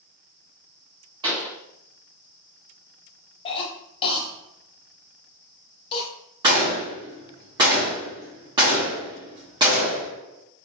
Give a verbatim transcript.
(no speech)